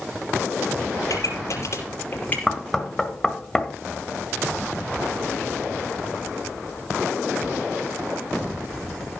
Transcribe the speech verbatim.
(no speech)